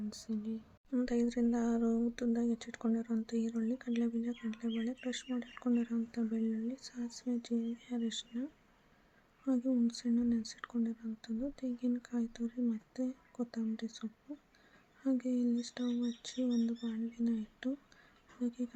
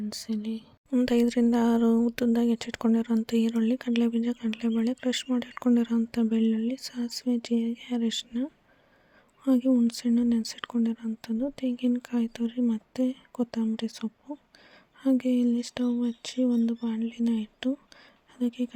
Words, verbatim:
ಇಲ್ಲಿ ಒಂದು ಐದರಿಂದ ಆರು ಉದ್ದದಾಗಿ ಹೆಚ್ಚಿಟ್ಕೊಂಡಿರೋಂಥ ಈರುಳ್ಳಿ, ಕಡಲೆಬೀಜ, ಕಡಲೆಬೇಳೆ, ಕ್ರಷ್ ಮಾಡಿ ಇಟ್ಕೊಂಡಿರೋಂಥ ಬೆಳ್ಳುಳ್ಳಿ, ಸಾಸಿವೆ, ಜೀರಿಗೆ, ಅರಿಶಿನ, ಹಾಗೆ ಹುಣಸೆಹಣ್ಣು ನೆನೆಸಿಟ್ಕೊಂಡಿರೋಂಥದ್ದು, ತೆಂಗಿನಕಾಯಿ ತುರಿ ಮತ್ತು ಕೊತ್ತಂಬರಿ ಸೊಪ್ಪು. ಹಾಗೆ ಇಲ್ಲಿ ಸ್ಟವ್ ಹಚ್ಚಿ ಒಂದು ಬಾಣಲಿನ ಇಟ್ಟು ಅದಕ್ಕೆ